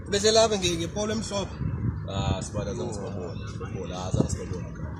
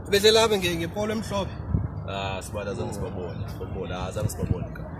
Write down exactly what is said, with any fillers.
Bese lava nge problem shop. Ah, sibada zangu sibabona. Sibabona, azange sibabona.